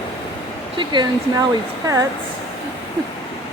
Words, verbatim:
chickens, Maui's pets.